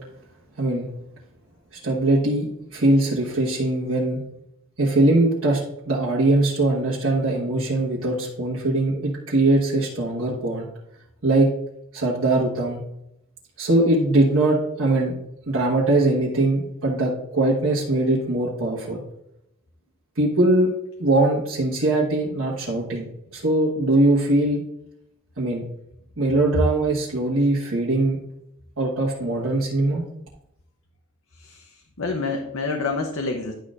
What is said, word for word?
I mean, stability feels refreshing when a film trusts the audience to understand the emotion without spoon feeding. It creates a stronger bond, like Sardar Udham. So it did not, I mean, dramatize anything, but the quietness made it more powerful. People want sincerity, not shouting. So do you feel, I mean, melodrama is slowly fading out of modern cinema? Well, me- melodrama still exists,